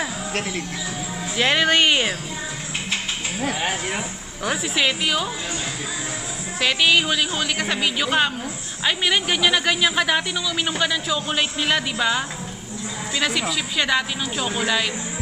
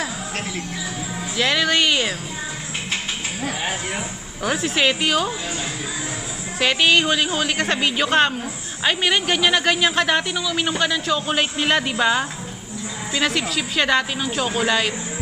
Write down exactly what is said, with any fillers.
जय भाई और si Seti oh. Seti, huling-huli ka sa video cam. Ay, Miren, ganyan na ganyan ka dati nung uminom ka ng chocolate nila, di ba? Pinasip-sip siya dati ng chocolate.